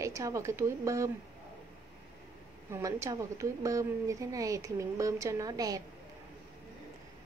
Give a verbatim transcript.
hãy cho vào cái túi bơm. Hoàng Mẫn cho vào cái túi bơm như thế này thì mình bơm cho nó đẹp.